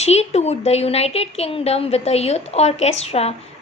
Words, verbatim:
She toured the United Kingdom with a youth orchestra.